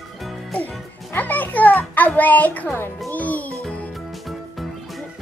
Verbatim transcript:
I make a away candy.